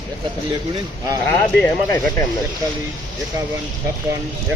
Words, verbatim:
એકત્રીસ હા બે એમાં કઈ ઘટે એમ નથી. એકતાલીસ એકાવન છપ્પન